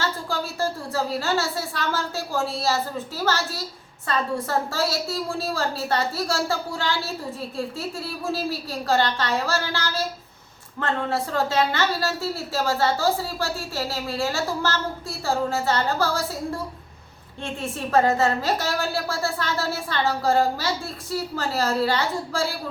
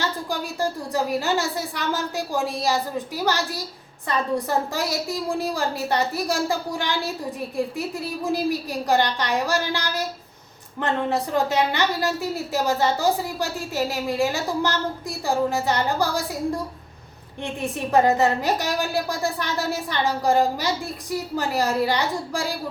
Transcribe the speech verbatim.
चुकवितो तुझ विन नसे सामर्थ्य कोणी या सृष्टी माझी साधू संत येती मुनी वर्णिताती ग्रंथ पुराणी तुझी कीर्ती त्रिभुनी मी किंकरा काय वर्णावे म्हणून श्रोत्यांना विनंती नित्य बजातो श्रीपती तेने मिळेल तुम्हा मुक्ती तरुण झालं भव सिंधू इतिशी परधर्मे कैवल्य पद साधने साळंकर रम्या दीक्षित मने हरिराज उद्भरे